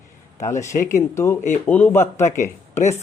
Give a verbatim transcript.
তাহলে সে কিন্তু এই অনুবাদটাকে প্রেস